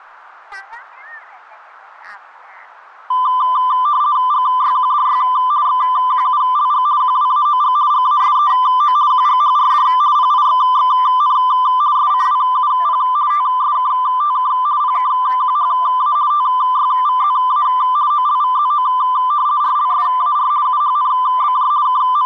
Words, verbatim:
(no speech)